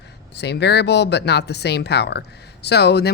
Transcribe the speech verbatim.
Same variable, but not the same power. So then